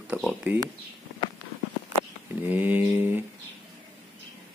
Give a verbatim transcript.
kita copy ini